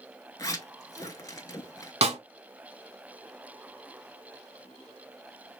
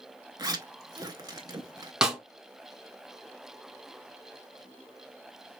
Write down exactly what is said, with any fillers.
(no speech)